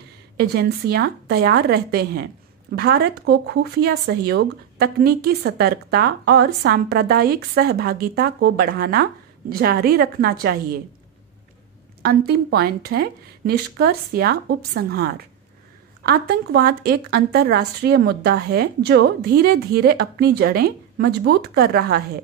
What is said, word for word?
एजेंसियां तैयार रहते हैं। भारत को खुफिया सहयोग, तकनीकी सतर्कता और सांप्रदायिक सहभागिता को बढ़ाना जारी रखना चाहिए। अंतिम पॉइंट है निष्कर्ष या उपसंहार। आतंकवाद एक अंतर्राष्ट्रीय मुद्दा है जो धीरे धीरे अपनी जड़ें मजबूत कर रहा है।